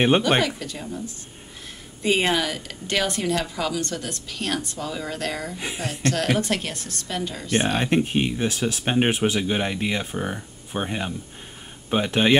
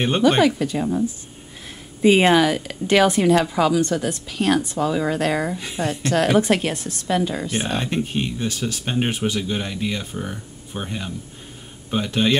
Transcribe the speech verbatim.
They look, look like, like pajamas. The uh, Dale seemed to have problems with his pants while we were there, but uh, it looks like he has suspenders. Yeah, so. I think he the suspenders was a good idea for for him. But uh, yeah.